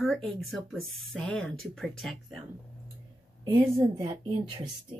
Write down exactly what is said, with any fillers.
her eggs up with sand to protect them. Isn't that interesting?